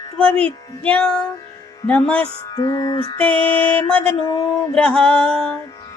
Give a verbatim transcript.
त्वविद्या नमस्तुस्ते मदनुग्रहात्।